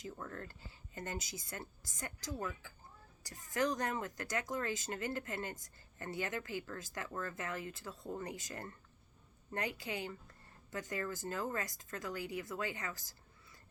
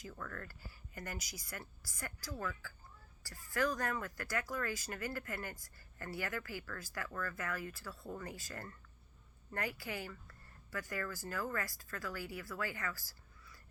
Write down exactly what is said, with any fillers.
she ordered, and then she sent, set to work to fill them with the Declaration of Independence and the other papers that were of value to the whole nation. Night came, but there was no rest for the lady of the White House.